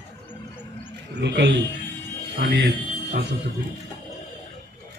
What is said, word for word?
local స్థానియ శాసనసభ్యులు